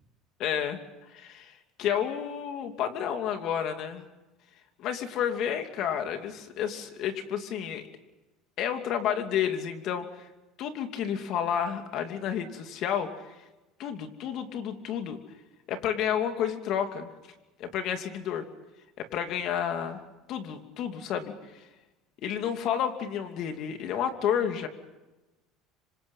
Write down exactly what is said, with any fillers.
É, que é o padrão agora, né? Mas se for ver, cara, eles, é, é tipo assim, é o trabalho deles. Então, tudo que ele falar ali na rede social, tudo, tudo, tudo, tudo, é pra ganhar alguma coisa em troca. É pra ganhar seguidor. É pra ganhar tudo, tudo, sabe? Ele não fala a opinião dele, ele é um ator já.